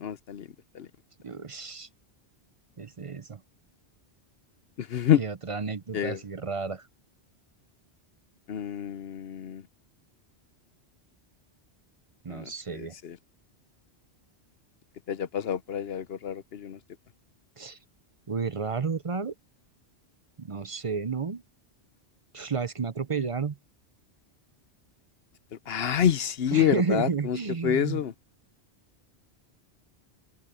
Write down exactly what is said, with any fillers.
No, está lindo, está lindo. Está lindo. Ush, ¿qué es eso? ¿Qué otra anécdota Eh, así rara? mm, ¿Qué No más puede sé. ser? Que te haya pasado por allá algo raro que yo no sepa. Uy, raro, raro. No sé, ¿no? Ush, la vez que me atropellaron. Pero- Ay, sí, ¿verdad? ¿Cómo es que fue eso?